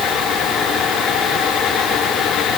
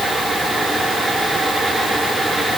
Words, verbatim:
(no speech)